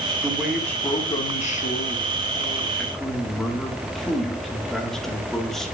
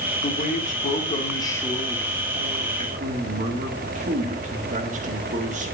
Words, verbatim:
The way it's broke on this shore, uh, echoing murmur, food from vast and close